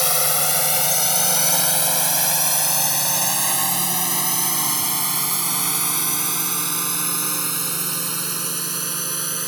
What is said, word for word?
(no speech)